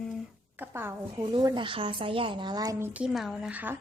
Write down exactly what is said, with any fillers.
กระเป๋าฮูรูดนะคะไซส์ใหญ่นะลายมิกกี้เมาส์นะคะ